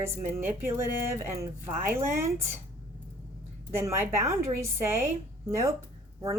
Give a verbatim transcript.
is manipulative and violent, then my boundaries say, nope, we're